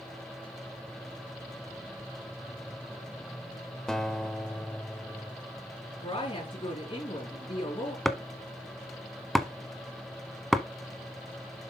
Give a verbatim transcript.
For I have to go to England via London.